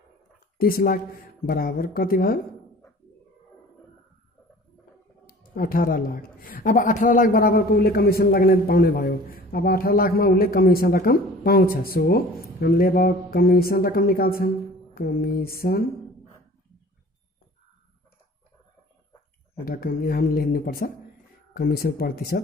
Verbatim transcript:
तीस लाख बराबर कति भयो अठारह लाख। अब अठारह लाख बराबरको उसले कमिसन लाग्ने पाउने भयो। अब अठारह लाखमा उसले कमिसन रकम पाउँछ। सो हामीले अब कमिसन रकम निकाल्छौँ। कमिसन रकम यहाँ हामीले लेख्नुपर्छ कमिसन प्रतिशत